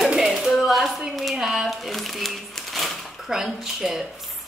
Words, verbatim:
Okay, so the last thing we have is these crunch chips.